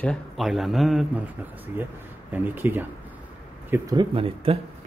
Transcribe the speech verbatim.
aylanib mana shunaqasiga ya'ni kelgan. Kelib turib mana bu yerda